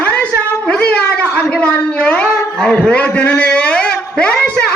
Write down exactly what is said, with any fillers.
ಹರ್ಷ ಹೃದಯದ ಅಭಿಮಾನ್ಯೋ ಅಹೋ ಜನನೇ